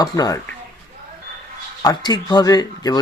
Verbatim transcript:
আপনার আর্থিকভাবে যেমন